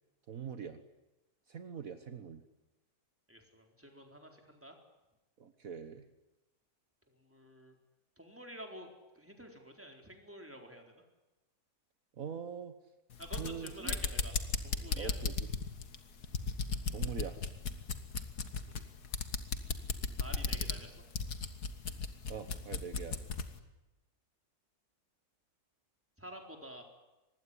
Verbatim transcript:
동물이야. 생물이야, 생물. 알겠어. 그럼 질문 하나씩 한다. 오케이. 동물, 동물이라고 그 힌트를 준 거지? 아니면 생물이라고 해야 되나? 어, 아, 먼저 그, 질문할게, 내가. 동물이야? 어, 동물이야. 알이 네 개 달렸어? 어, 알 네 개야. 사람보다